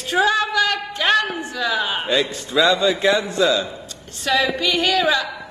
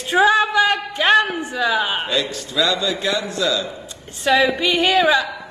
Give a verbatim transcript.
Extravaganza! Extravaganza! So be here at